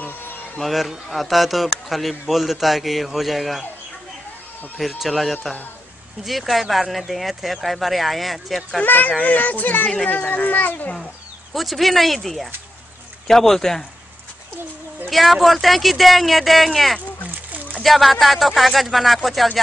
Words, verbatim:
मगर आता है तो खाली बोल देता है कि ये हो जाएगा और फिर चला जाता है। जी कई बार ने दिए थे, कई बार आए हैं चेक करके गए, कुछ भी नहीं बनाया, कुछ भी नहीं दिया। क्या बोलते हैं क्या बोलते हैं कि देंगे देंगे, जब आता है तो कागज बना को चल जाता